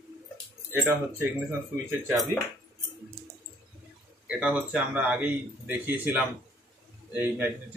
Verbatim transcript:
এটা হচ্ছে ইগনিশন সুইচের চাবি। এটা হচ্ছে আমরা আগেই দেখিয়েছিলাম এই ম্যাগনেটিক